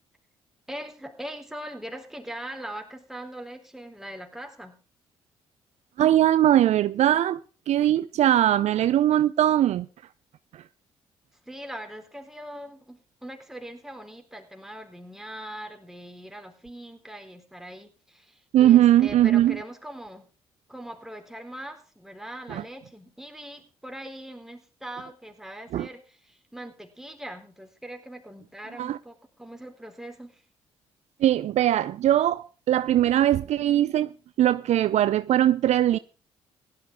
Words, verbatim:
Hey, Sol, vieras que ya la vaca está dando leche, la de la casa. Ay, Alma, de verdad, qué dicha, me alegro un montón. Sí, la verdad es que ha sido una experiencia bonita el tema de ordeñar, de ir a la finca y estar ahí. Ujú, Este, ujú. pero queremos como, como aprovechar más, ¿verdad? La leche. Y vi por ahí en un estado que sabe hacer mantequilla, entonces quería que me contara un poco cómo es el proceso. Sí, vea, yo la primera vez que hice, lo que guardé fueron tres litros.